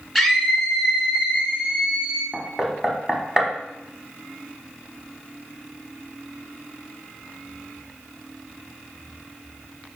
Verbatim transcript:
(no speech)